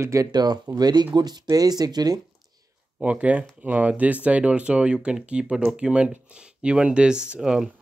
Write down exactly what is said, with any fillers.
get a very good space actually. Okay, uh, this side also you can keep a document. Even this um,